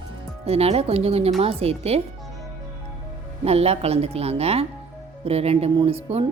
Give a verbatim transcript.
அதனால் கொஞ்சம் கொஞ்சமாக சேர்த்து நல்லா கலந்துக்கலாங்க. ஒரு ரெண்டு மூணு ஸ்பூன்